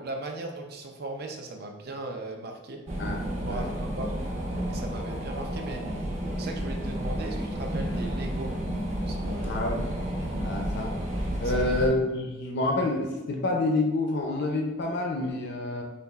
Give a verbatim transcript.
La manière dont ils sont formés, ça, ça m'a bien euh, marqué. Ah. Ouais, non, pas. Ça m'avait bien marqué, mais c'est ça que je voulais te demander, est-ce que tu te rappelles des Lego? Ah ouais. Ah, ça. Euh, je me rappelle, c'était pas des Lego, enfin, on en avait pas mal, mais. Euh...